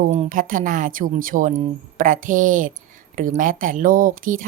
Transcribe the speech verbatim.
พัฒนาชุมชนประเทศหรือแม้แต่โลกที่